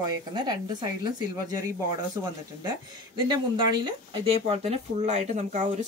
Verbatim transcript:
പോയേക്കുന്നത്. രണ്ട് സൈഡിലും silver Jerry borders വന്നിട്ടുണ്ട്. ഇതിന്റെ മുന്താണിയിൽ ഇതേപോലെ തന്നെ ഫുൾ ആയിട്ട് നമുക്ക് ആ ഒരു